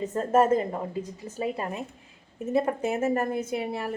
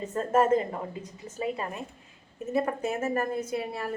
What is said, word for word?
ഇതാ അത് കണ്ടോ, ഡിജിറ്റൽ സ്ലേറ്റ് ആണേ. ഇതിൻ്റെ പ്രത്യേകത എന്താണെന്ന് വെച്ച് കഴിഞ്ഞാൽ